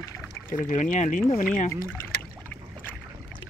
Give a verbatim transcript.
Pero que venía lindo, venía. Mm.